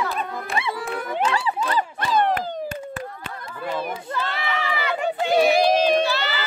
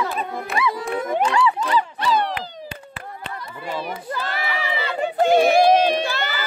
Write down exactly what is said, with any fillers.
Bravo.